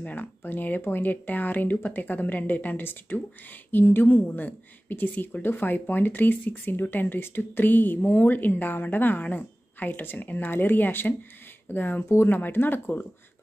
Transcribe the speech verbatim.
വേണം. പതിനേഴ് പോയിൻറ്റ് എട്ട് ആറ് ഇൻറ്റു പത്ത് കഥം രണ്ട് ടെൻ റിസ്റ്റ് ടു ഇൻറ്റു മൂന്ന് which is equal to five point three six into ten wrist three mole ഉണ്ടാവേണ്ടതാണ് hydrogen. എന്നാലേ റിയാക്ഷൻ പൂർണ്ണമായിട്ട് നടക്കുകയുള്ളൂ.